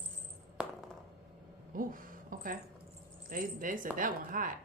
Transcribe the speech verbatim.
Oof, okay. They they said that one hot.